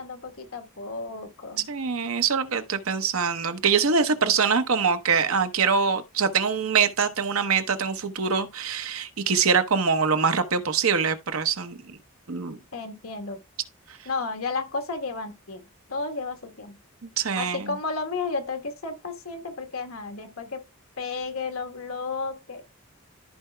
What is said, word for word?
Ando poquito a poco. Sí, eso es lo que estoy pensando. Porque yo soy de esas personas como que ah, quiero, o sea, tengo un meta, tengo una meta, tengo un futuro y quisiera como lo más rápido posible, pero eso, mm, Entiendo. No, ya las cosas llevan tiempo. Todo lleva su tiempo. Así sí, como lo mío, yo tengo que ser paciente porque ajá, después que pegue los bloques.